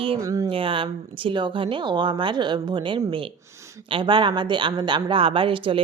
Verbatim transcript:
ছিল ওখানে, ও আমার বোনের মেয়ে। এবার আমাদের আমরা আবার চলে